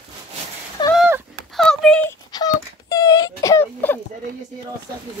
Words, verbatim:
Oh, help me! Help me! Help me!